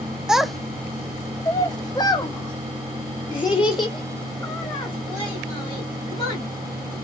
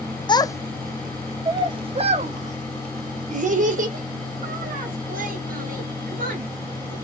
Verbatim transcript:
Oh, go! Come on.